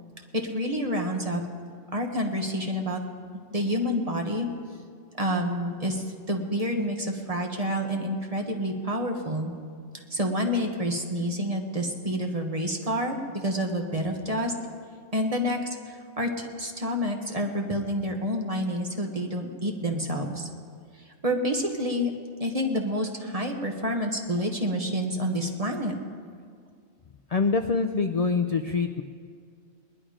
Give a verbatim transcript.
It really rounds out our conversation about the human body um, is the weird mix of fragile and incredibly powerful. So one minute we're sneezing at the speed of a race car because of a bit of dust, and the next, our t- stomachs are rebuilding their own linings so they don't eat themselves. We're basically, I think, the most high performance glitchy machines on this planet. I'm definitely going to treat